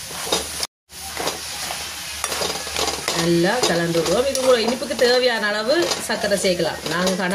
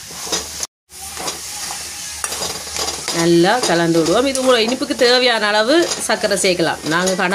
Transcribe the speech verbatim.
நல்லா கலந்து விடுவோம். இது கூட இனிப்புக்கு தேவையான அளவு சர்க்கரை சேர்க்கலாம். நாங்கள்